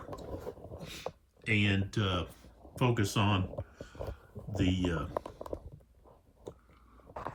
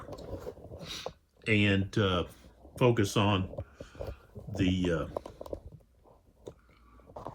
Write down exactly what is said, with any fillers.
and uh, focus on the uh,